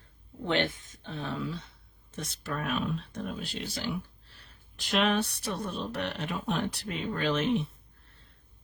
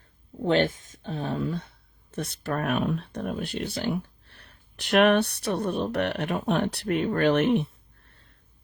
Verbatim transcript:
with um, this brown that I was using. Just a little bit. I don't want it to be really